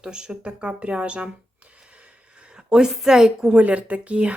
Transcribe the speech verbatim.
то що така пряжа. Ось цей колір такий